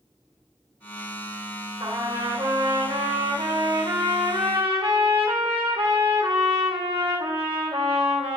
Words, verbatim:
(no speech)